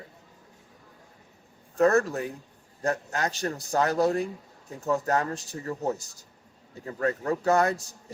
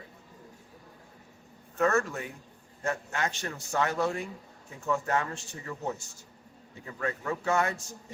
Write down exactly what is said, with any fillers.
Thirdly, that action of side loading can cause damage to your hoist. It can break rope guides.